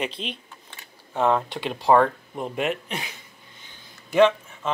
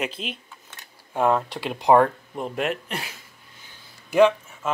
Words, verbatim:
picky. Uh, took it apart a little bit. Yep.